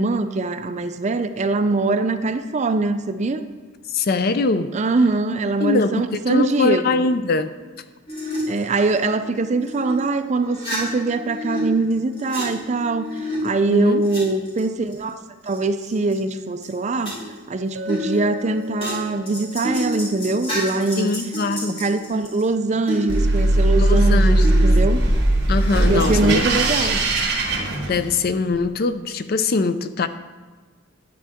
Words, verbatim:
irmã, que é a, a mais velha, ela mora na Califórnia, sabia? Sério? Aham, ela mora em Ainda, por São, que tu San não foi lá Diego. ainda? É, aí eu- ela fica sempre falando, ai, quando você, se você vier pra cá, vem me visitar e tal. Aí eu Uhum. pensei, nossa, talvez se a gente fosse lá, a gente podia tentar visitar ela, entendeu? Ir lá em Sim, na claro. Califórnia, Los Angeles, conhecer Los Los Angeles, Angeles. entendeu? Aham, Ia ser nossa, muito legal. deve ser muito, tipo assim, tu tá